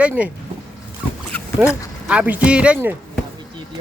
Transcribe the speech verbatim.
เด้งนี่อาร์พีจีเด้งนี่